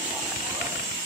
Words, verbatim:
(no speech)